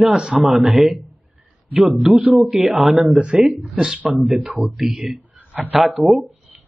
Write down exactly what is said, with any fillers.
ना समान है जो दूसरों के आनंद से स्पंदित होती है, अर्थात वो